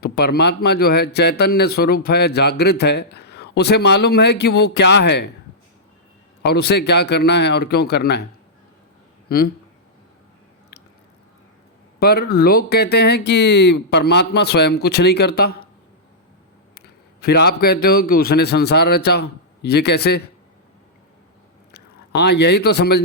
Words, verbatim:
तो परमात्मा जो है चैतन्य स्वरूप है, जागृत है, उसे मालूम है कि वो क्या है और उसे क्या करना है और क्यों करना है। हुँ? पर लोग कहते हैं कि परमात्मा स्वयं कुछ नहीं करता, फिर आप कहते हो कि उसने संसार रचा, ये कैसे? हाँ, यही तो समझ